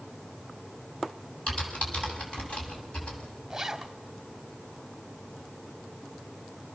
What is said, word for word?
(no speech)